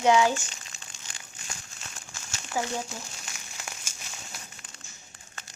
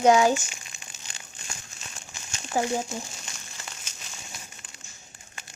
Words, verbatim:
guys, kita lihat nih.